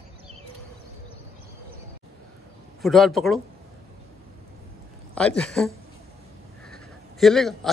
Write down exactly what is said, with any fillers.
Football पकड़ो, आज खेलेगा।